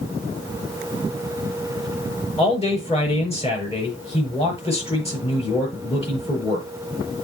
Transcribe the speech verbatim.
All day Friday and Saturday, he walked the streets of New York looking for work.